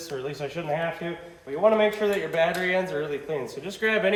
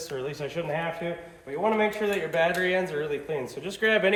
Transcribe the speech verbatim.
or at least I shouldn't have to, but you want to make sure that your battery ends are really clean. So just grab any